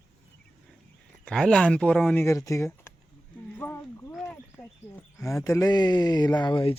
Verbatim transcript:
काय लहान पोरावानी करते का? हा त्याला लावायची